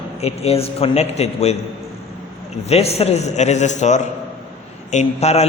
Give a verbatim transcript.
it is connected with this res resistor in parallel